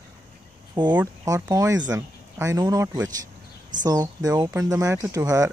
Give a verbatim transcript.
food or poison, I know not which. So they opened the matter to her